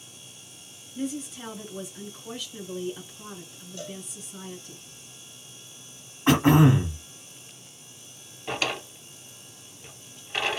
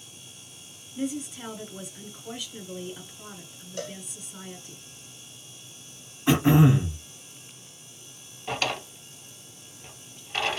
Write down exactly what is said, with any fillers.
Missus Talbot was unquestionably a product of the best society.